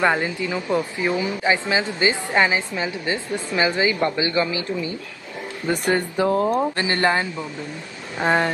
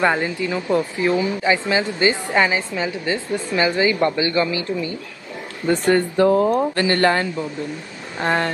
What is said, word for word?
Valentino perfume. I smelled this and I smelled this. This smells very bubblegummy to me. This is the vanilla and bourbon. And